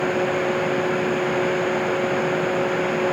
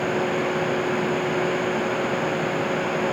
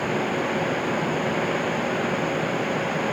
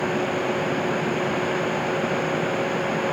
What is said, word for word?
(no speech)